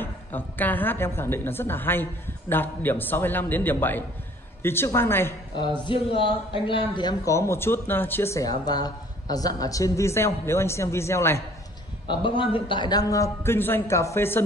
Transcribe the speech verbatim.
ca hát em khẳng định là rất là hay, đạt điểm sáu mươi lăm đến điểm bảy. Thì chiếc vang này uh, riêng uh, anh Lam thì em có một chút uh, chia sẻ và uh, dặn ở trên video nếu anh xem video này. uh, Bác Lam hiện tại đang uh, kinh doanh cà phê sân